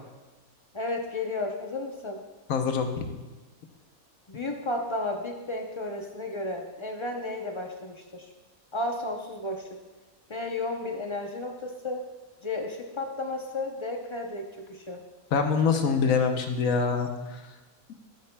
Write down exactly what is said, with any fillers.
Evet, geliyor. Hazır mısın? Hazırım. Büyük patlama Big Bang teorisine göre evren neyle başlamıştır? A. Sonsuz boşluk. B. Yoğun bir enerji noktası. C. Işık patlaması. D. Kara delik çöküşü. Ben bunu nasıl bilemem şimdi ya.